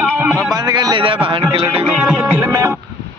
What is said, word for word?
बंद कर ले जाए बहन के लड़के को।